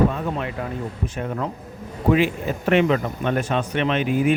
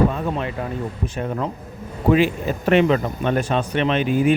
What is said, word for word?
ഭാഗമായിട്ടാണ് ഈ ഒപ്പ് ശേഖരണം. കുഴി എത്രയും പെട്ടെന്ന് നല്ല ശാസ്ത്രീയമായ രീതിയിൽ